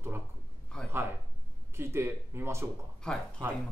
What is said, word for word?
トラック、はいはい、聞いてみましょうか。はい、聞いてみます。